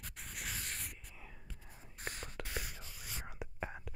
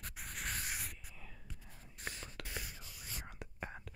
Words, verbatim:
You can put the P over here on the end.